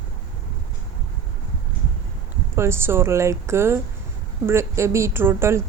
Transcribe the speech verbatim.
ഇപ്പോൾ ചോറിലേക്ക് ബീറ്റ്റൂട്ട്